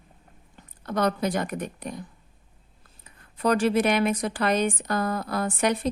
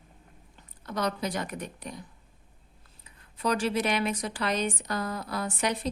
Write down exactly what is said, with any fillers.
About में जाके देखते हैं। फोर जी बी रैम, एक सौ अट्ठाईस सेल्फी